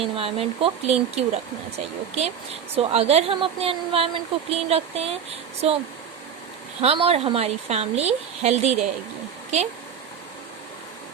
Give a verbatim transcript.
Environment को clean क्यों रखना चाहिए। ओके, सो अगर हम अपने एनवायरनमेंट को क्लीन रखते हैं सो so, हम और हमारी फैमिली हेल्दी रहेगी। Okay okay?